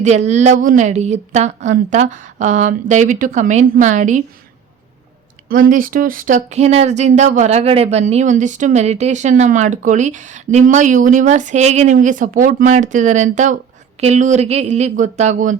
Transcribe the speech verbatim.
ಇದೆಲ್ಲವೂ ನಡೆಯುತ್ತಾ ಅಂತ ದಯವಿಟ್ಟು ಕಮೆಂಟ್ ಮಾಡಿ. ಒಂದಿಷ್ಟು ಸ್ಟಕ್ ಎನರ್ಜಿಯಿಂದ ಹೊರಗಡೆ ಬನ್ನಿ, ಒಂದಿಷ್ಟು ಮೆಡಿಟೇಷನ್ನ ಮಾಡ್ಕೊಳ್ಳಿ. ನಿಮ್ಮ ಯೂನಿವರ್ಸ್ ಹೇಗೆ ನಿಮಗೆ ಸಪೋರ್ಟ್ ಮಾಡ್ತಿದ್ದಾರೆ ಅಂತ ಕೆಲವರಿಗೆ ಇಲ್ಲಿ ಗೊತ್ತಾಗುವಂಥ